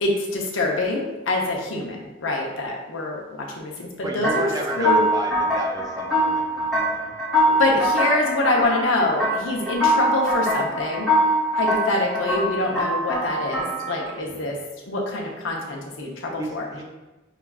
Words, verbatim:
it's disturbing as a human, right, that we're watching these things. But well, those are never notified that that was something. But here's what I want to know. He's in trouble for something. Hypothetically, we don't know what that is. Like, is this, what kind of content is he in trouble for?